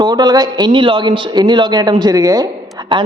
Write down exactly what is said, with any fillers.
టోటల్గా ఎన్ని లాగిన్స్ ఎన్ని లాగిన్ ఐటమ్స్ జరిగాయి అండ్